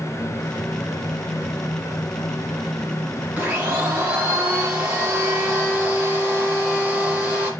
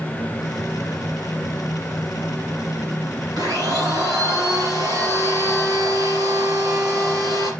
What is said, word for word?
(no speech)